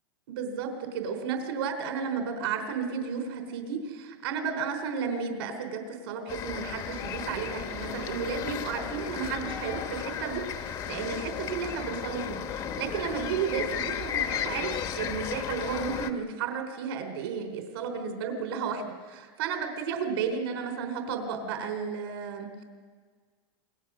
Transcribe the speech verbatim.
بالضبط كده، وفي نفس الوقت أنا لمّا بابقى عارفة إن في ضيوف هتيجي، أنا بابقى مثلًا لمّيت بقى سجادة الصلاة بحيث إن ما حدش يبُص عليهم، مثلًا الولاد بيبقوا عارفين إن ما حدش هيروح في الحتة دي، لإن الحتة دي اللي إحنا بنصلي فيها، لكن لمّا بييجي ضيف الضيف ما بيبقاش عارف المساحة اللي هو ممكن يتحرك فيها قد إيه، الصلاة بالنسبة له كلها واحدة، فأنا بابتدي آخد بالي إن أنا مثلًا هاطبّق بقى ال